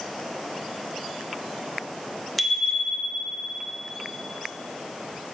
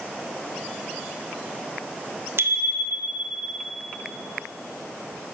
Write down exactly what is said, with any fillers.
(no speech)